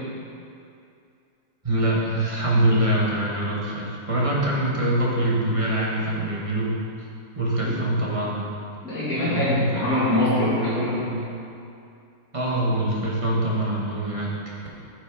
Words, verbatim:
لأ، الحمد لله تمام، أنا بخير. هو أنا كنت باكل البامية عادي زي ما بيعملوا، والخرفان طبعًا. ده أي كلام عادي، بتعملها في مصر والكلام ده كله. آه، والخرفان طبعًا عندهم هناك.